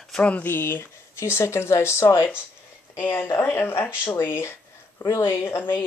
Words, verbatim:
from the few seconds I saw it, and I am actually really amazed